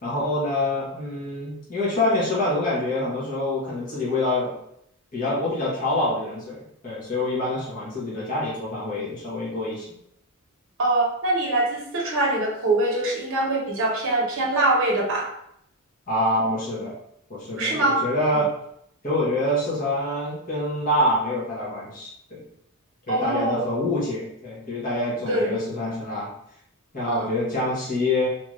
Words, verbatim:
然后呢，嗯，因为去外面吃饭，我感觉很多时候可能自己味道比较，我比较挑吧，我觉得是，对，所以我一般都喜欢自己在家里做饭会稍微多一些。哦，那你来自四川，你的口味就是应该会比较偏偏辣味的吧？啊，不是的，不是的，我觉是吗？得，其实我觉得四川跟辣没有太大关系，对，就是大家都哦，很误解，对，就是大家总觉得对，四川是辣，像我觉嗯。得江西。